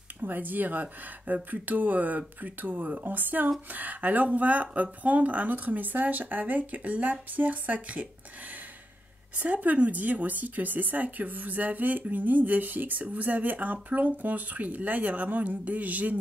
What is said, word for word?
on va dire euh, plutôt, euh, plutôt euh, ancien. Alors on va euh, prendre un autre message avec la pierre sacrée. Ça peut nous dire aussi que c'est ça, que vous avez une idée fixe, vous avez un plan construit. Là, il y a vraiment une idée géniale.